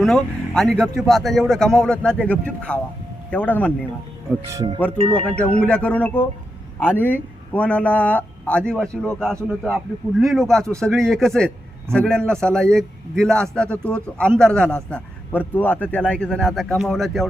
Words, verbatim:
आणि गपचूप आता एवढं कमावलं ना ते गपचूप खावा, तेवढाच म्हणणे मला. अच्छा. पर तू लोकांच्या उंगल्या करू नको आणि कोणाला आदिवासी लोक असू न तर आपली कुठलीही लोक असो सगळी एकच आहेत. सगळ्यांना सल्ला एक दिला असता तर तोच आमदार झाला असता. पर तो आता त्याला ऐकायचं नाही, आता कमावला तेवढा